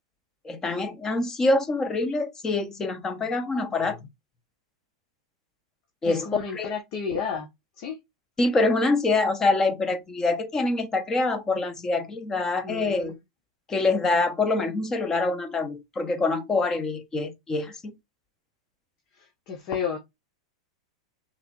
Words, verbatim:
Están eh, ansiosos, horribles, si, si no están pegados a un aparato. Es Es como una horrible. hiperactividad, ¿sí? Sí, pero es una ansiedad, o sea, la hiperactividad que tienen está creada por la ansiedad que les da, eh, Mm, que les da por lo menos un celular o una tablet, porque conozco varios y, y es, y es así. qué feo.